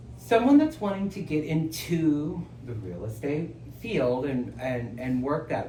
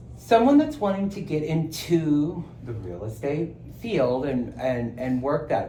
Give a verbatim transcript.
Someone that's wanting to get into the real estate field and, and, and work that